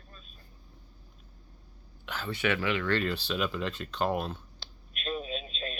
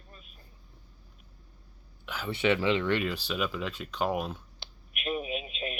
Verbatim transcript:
I wish I had my other radio set up and actually call him. Tune in case